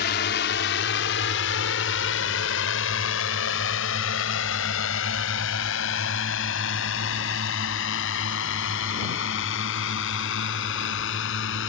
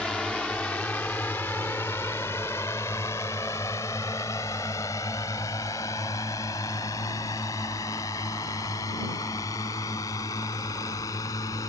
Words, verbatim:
(no speech)